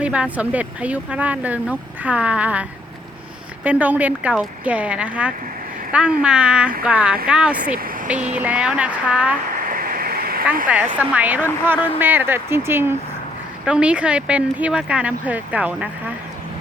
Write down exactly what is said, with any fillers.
โรงพยาบาลสมเด็จพยุพราชเริงนกทาเป็นโรงเรียนเก่าแก่นะคะตั้งมากว่าเก้าสิบปีแล้วนะคะตั้งแต่สมัยรุ่นพ่อรุ่นแม่แต่จริงๆตรงนี้เคยเป็นที่ว่าการอำเภอเก่านะคะ